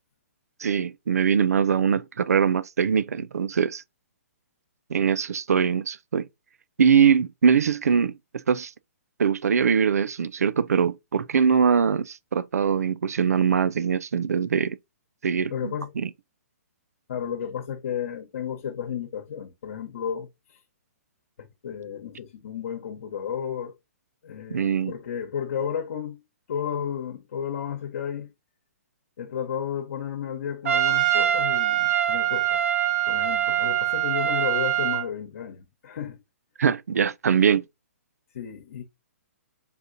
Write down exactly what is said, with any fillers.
Sí, me viene más a una carrera más técnica, entonces en eso estoy, en eso estoy. Y me dices que n- estás, te gustaría vivir de eso, ¿no es cierto? Pero ¿por qué no has tratado de incursionar más en eso en vez de seguir? Lo que pasa, mm, claro, lo que pasa es que tengo ciertas limitaciones. Por ejemplo, este, necesito un buen computador, eh, mm, porque, porque ahora con todo el, todo el avance que hay, he tratado de ponerme al día con algunas cosas y, y me cuesta. Por ejemplo, lo que pasa es que yo me gradué hace más de veinte años. Ya, también. Sí,